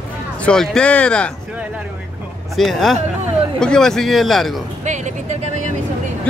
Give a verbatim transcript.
Soltera. Se va de largo, hijo. Sí, ¿ah? ¿Por qué va a seguir de largo? Ve, le pinté el cabello a mi sobrino.